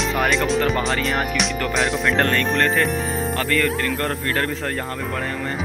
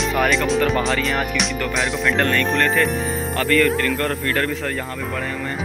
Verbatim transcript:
सारे कबूतर बाहर ही हैं आज, क्योंकि दोपहर को फेंटल नहीं खुले थे। अभी ड्रिंकर और फीडर भी सर यहाँ पे पड़े हुए हैं।